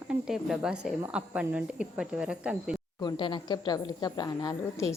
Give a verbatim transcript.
అంటే ప్రభాస్ ఏమో అప్పటి నుండి ఇప్పటి వరకు కనిపించుకుంటానక్కే ప్రబలిక ప్రాణాలు తీసి